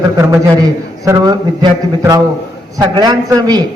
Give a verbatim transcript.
कर्मचारी सर्व विद्यार्थी मित्रांनो सगळ्यांचं मी